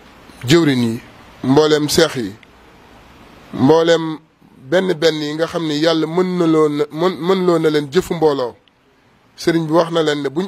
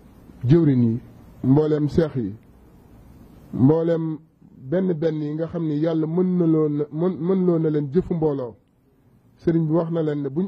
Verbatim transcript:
jëwrin yi mboolem seex yi mboolem benn benn yi nga xam ne yàlla mën na loo na mën mën loo na leen jëfu mbooloo sëriñ bi wax na leen ne buñ